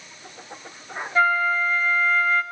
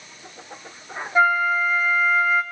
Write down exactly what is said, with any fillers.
(no speech)